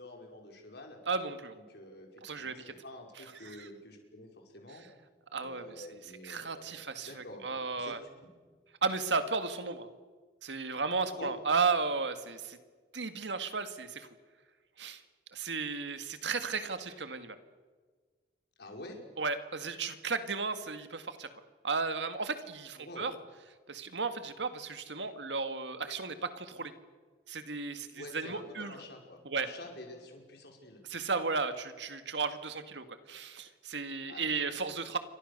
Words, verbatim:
énormément de cheval, Ah non plus. donc heu, C'est pour ça que je vais effectivement, c'est pas un truc que que je connais forcément, Ah ouais, mais heu, c'est c'est mais heu, craintif as fuck. Ouais, d'accord, donc tu ouais, sais ouais. du coup Ah mais ça a peur de son ombre, hein. C'est vraiment à ce point-là. OK. Ah ouais, ouais, c'est c'est débile un cheval, c'est c'est fou. C'est c'est très, très craintif comme animal. Ah ouais? Ouais, vas-y, tu claques des mains, c'est ils peuvent partir, quoi. Ah vraiment, en fait, ils font peur Waouh! parce que moi, en fait, j'ai peur parce que justement leur, heu, action n'est pas contrôlée. C'est des c'est Ouais, des c'est un animaux peu comme un ul chat, quoi. Un ouais. chat mais version puissance mille. C'est ça, voilà, tu tu tu rajoutes deux cents kilogrammes, quoi. C'est Ah et ouais. force de trappe